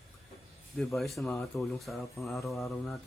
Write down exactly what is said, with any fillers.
device na makatulong sa pang araw-araw natin.